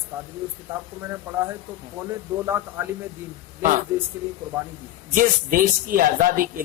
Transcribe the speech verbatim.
उस किताब को मैंने पढ़ा है तो पौने दो लाख आलिम दीन देश के लिए कुर्बानी दी, जिस देश की आजादी के